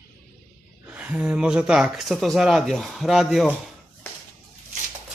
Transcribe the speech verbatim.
Może tak, co to za radio? Radio